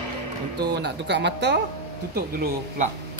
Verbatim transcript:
Untuk nak tukar mata, tutup dulu plug.